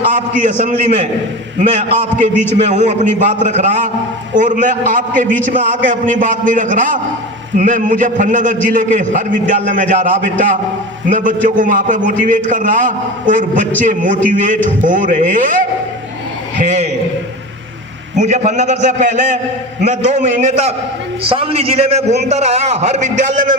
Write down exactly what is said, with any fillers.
आपकी असेंबली में मैं आपके बीच में हूं, अपनी बात रख रहा, और मैं आपके बीच में आके अपनी बात नहीं रख रहा। मैं मुजफ्फरनगर जिले के हर विद्यालय में जा रहा बेटा, मैं बच्चों को वहां पर मोटिवेट कर रहा, और बच्चे मोटिवेट हो रहे हैं। मुजफ्फरनगर से पहले मैं दो महीने तक शामली जिले में घूमता रहा, हर विद्यालय में